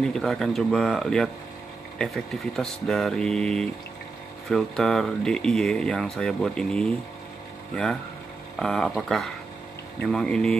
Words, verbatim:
Ini kita akan coba lihat efektivitas dari filter D I Y yang saya buat ini, ya. Uh, apakah memang ini